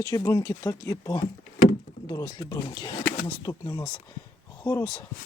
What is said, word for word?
дитячі бруньки, так і по дорослі бруньки. Наступний у нас Хорус.